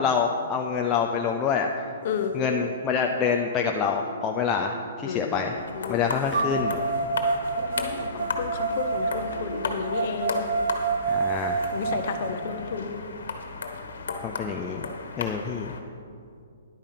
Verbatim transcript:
เราเอาเงินเราไปลงด้วยอ่ะเงินมันจะเดินไปกับเราพอเวลาที่เสียไปมันจะค่อยๆขึ้นคำพูดของนักลงทุนนี้นี่เองอ่าวิสัยทัศน์ของนักลงทุนต้องเป็นอย่างนี้เออพี่